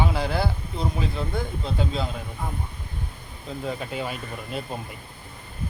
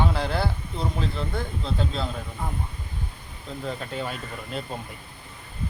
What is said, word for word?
வாங்கினாரு இவர் மூலியத்தில் வந்து இப்போ தம்பி வாங்குறாரு. ஆமாம், இப்போ இந்த கட்டையை வாங்கிட்டு போகிறார் நேர் பம்பை.